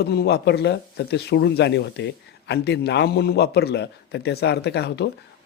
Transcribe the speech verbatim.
म्हणून वापरलं तर ते सोडून जाणे होते आणि ते नाम म्हणून वापरलं तर त्याचा अर्थ काय होतो,